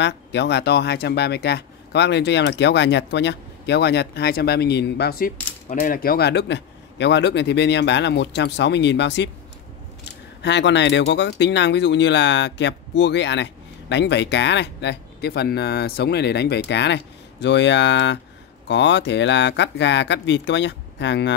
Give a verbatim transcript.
bác kéo gà to hai trăm ba mươi k. Các bác lên cho em là kéo gà Nhật thôi nhá. Kéo gà Nhật hai trăm ba mươi nghìn bao ship. Còn đây là kéo gà Đức này. Kéo gà Đức này thì bên em bán là một trăm sáu mươi nghìn bao ship. Hai con này đều có các tính năng ví dụ như là kẹp cua ghẹ này, đánh vảy cá này. Đây, cái phần uh, sống này để đánh vảy cá này. Rồi uh, có thể là cắt gà, cắt vịt các bác nhá. Hàng